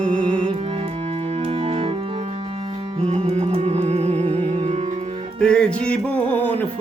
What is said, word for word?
জীবন